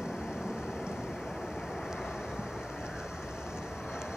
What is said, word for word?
(no speech)